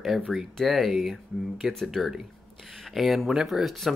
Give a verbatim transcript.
every day gets it dirty. And whenever some